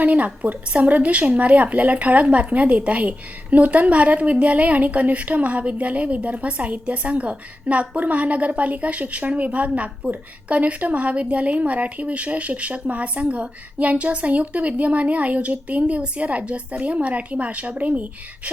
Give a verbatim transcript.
आणि नागपूर. समृद्धी शेनमारे आपल्याला ठळक बातम्या देत आहे. नूतन भारत विद्यालय आणि कनिष्ठ महाविद्यालय विदर्भ साहित्य संघ, नागपूर महानगरपालिका शिक्षण विभाग नागपूर, कनिष्ठ महाविद्यालयीन मराठी विषय शिक्षक महासंघ यांच्या संयुक्त विद्यमाने आयोजित तीन दिवसीय राज्यस्तरीय मराठी भाषाप्रेमी